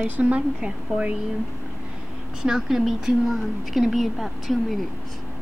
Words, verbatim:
There's some Minecraft for you. It's not going to be too long. It's going to be about two minutes.